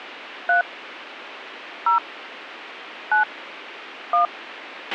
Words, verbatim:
(no speech)